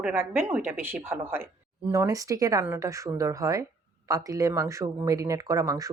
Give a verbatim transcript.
করে রাখবেন, ওইটা বেশি ভালো হয়। ননস্টিকে রান্নাটা সুন্দর হয়। পাতিলে মাংস মেরিনেট করা মাংস